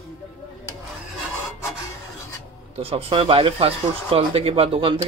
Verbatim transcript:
তো সবসময় বাইরে ফাস্টফুড স্টল থেকে বা দোকান থেকে